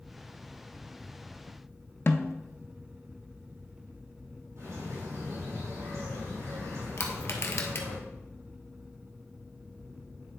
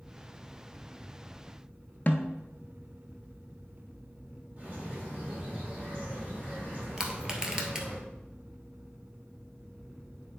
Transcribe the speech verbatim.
(no speech)